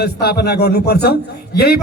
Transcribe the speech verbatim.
स्थापना गर्नुपर्छ। यही